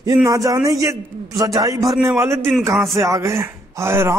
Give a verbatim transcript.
ये ना जाने ये रजाई भरने वाले दिन कहाँ से आ गए। हाय राम।